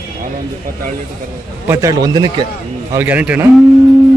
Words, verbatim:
ಇಪ್ಪತ್ತೆರಡು ಒಂದಿನಕ್ಕೆ ಅವ್ರ ಗ್ಯಾರಂಟಿ ಅಣ್ಣ.